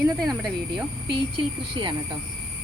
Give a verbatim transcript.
ഇന്നത്തെ നമ്മുടെ വീഡിയോ പീച്ചിൽ കൃഷിയാണ് കേട്ടോ.